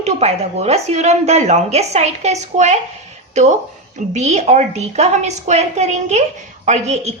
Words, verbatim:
to Pythagoras theorem the longest side का square, तो B और डी का हम स्क्वायर करेंगे और ये